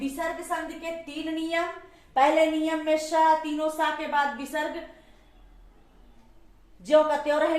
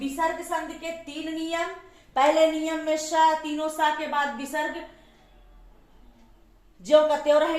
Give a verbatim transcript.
विसर्ग संधि के तीन नियम। पहले नियम में श, तीनों सा के बाद विसर्ग ज्यों का त्यों रहे